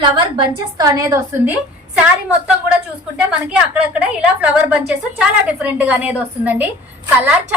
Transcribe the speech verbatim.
Flower bunches తో అనేది వస్తుంది. శారీ మొత్తం కూడా చూసుకుంటే మనకి అక్కడక్కడ ఇలా ఫ్లవర్ బంచెస్ చాలా డిఫరెంట్ గా అనేది వస్తుందండి. కలర్